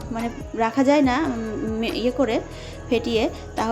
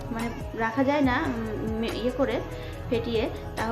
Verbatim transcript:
মানে রাখা যায় না ইয়ে করে ফেটিয়ে, তাহলে